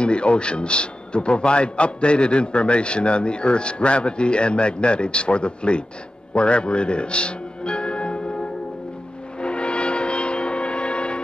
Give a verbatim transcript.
the oceans to provide updated information on the Earth's gravity and magnetics for the fleet, wherever it is.